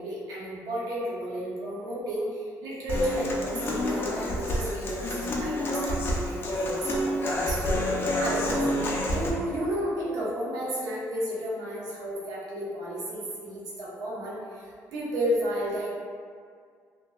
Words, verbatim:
an important role in promoting literature literacy. Young audiences learn from biographies, narratives, and personal accounts. And you know, in governments, language determines how effectively policies reach the common people, while the